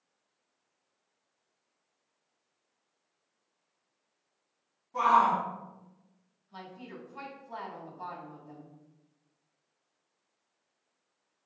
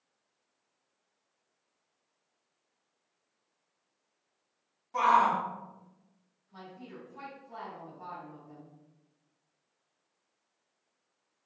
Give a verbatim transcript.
My feet are quite flat on the bottom of them.